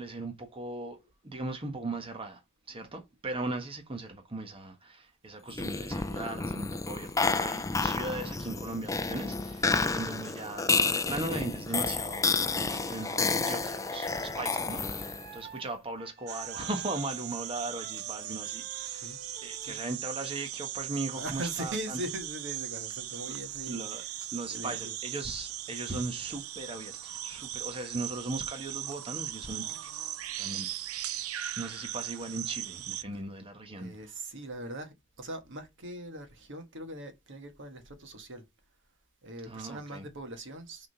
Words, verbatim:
ser un poco, digamos que un poco más cerrada, ¿cierto? Pero aún así se conserva como esa, esa costumbre de saludar, de ser un poco abierto. Hay ciudades aquí en Colombia, regiones, en donde ya de plano la gente es demasiado, los países, ¿no? Entonces escuchaba a Pablo Escobar o a Maluma hablar o a J Balvin o así. Eh, que esa gente habla así, que pues mi hijo, ¿cómo está? Sí, sí, sí, sí, sí, cuando se muy así. Lo, los países, ellos, ellos son súper abiertos, súper, o sea, si nosotros somos cálidos los bogotanos, ellos son un poco, realmente. No sé si pasa igual en Chile, dependiendo de la región. Eh, sí, la verdad, o sea, más que la región, creo que tiene que ver con el estrato social. Eh, ah, personas okay. más de población